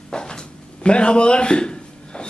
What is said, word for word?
Merhabalar.